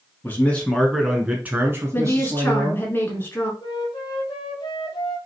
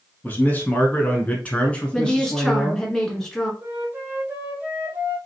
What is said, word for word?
Was Miss Margaret on good terms with Medea's Missus charm had made him strong.